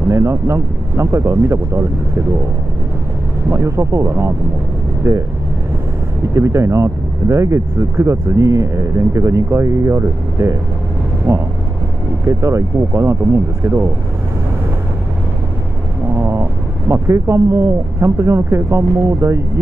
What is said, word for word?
ね、なな何回か見たことあるんですけど、まあ良さそうだなと思って行ってみたいな。来月くがつに連携がにかいあるんで、まあ行けたら行こうかなと思うんですけど、まあ、まあ景観もキャンプ場の景観も大事